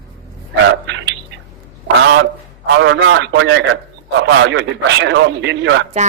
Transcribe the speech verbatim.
เอาเอาหน้าตัวใหญ่กับฝ่าอยู่ที่ไปลมดินอยู่จ้า